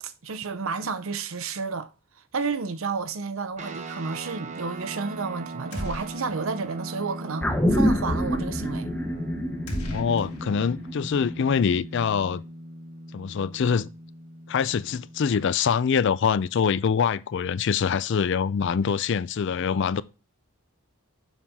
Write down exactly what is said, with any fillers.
就是蛮想去实施的。但是你知道我现阶段的问题可能是由于身份问题嘛，就是我还挺想留在这边的，所以我可能暂缓了我这个行为。哦，可能就是因为你要怎么说，就是开始自自己的商业的话，你作为一个外国人，其实还是有蛮多限制的，有蛮多